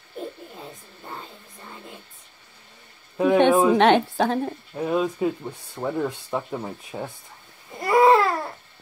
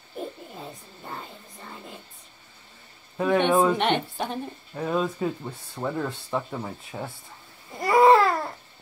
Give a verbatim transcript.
It has knives on it. And it has knives keep, on it? I always get my sweater stuck to my chest.